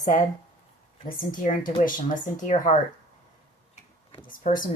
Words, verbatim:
said, listen to your intuition, listen to your heart. This person